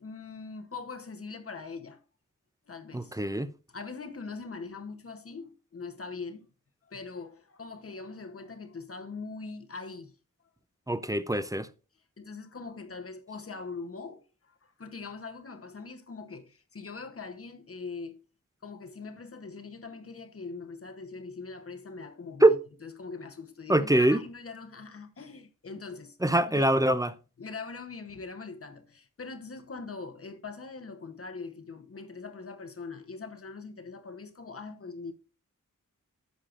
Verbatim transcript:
mm, poco accesible para ella, tal Ok, vez. Hay veces en que uno se maneja mucho así, no está bien, pero como que digamos se dio cuenta que tú estás muy ahí. ok, puede ser. Entonces como que tal vez o se abrumó, porque digamos algo que me pasa a mí es como que si yo veo que alguien eh, como que sí me presta atención y yo también quería que él me prestara atención y si me la presta me da como pena, entonces como que me asusto y digo, Ok, ay, no, ya no. Entonces, era broma. era broma mi amigo, era molestando. Pero entonces cuando eh, pasa de lo contrario, de que yo me interesa por esa persona y esa persona no se interesa por mí, es como, ay, pues ni